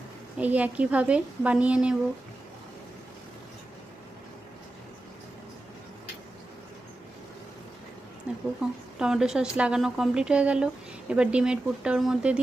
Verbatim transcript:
এই একইভাবে বানিয়ে নেব। দেখো টমেটো সস লাগানো কমপ্লিট হয়ে গেল। এবার ডিমের পুরটা ওর মধ্যে দিয়ে